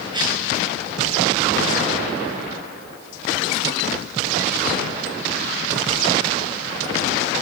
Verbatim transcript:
(no speech)